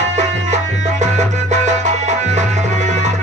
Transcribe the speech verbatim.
(no speech)